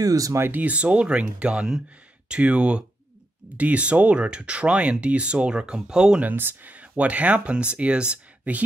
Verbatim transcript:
use my desoldering gun to desolder, to try and desolder components, what happens is the